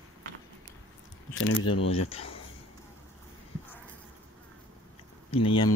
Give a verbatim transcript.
Bu sene güzel olacak. Yine yem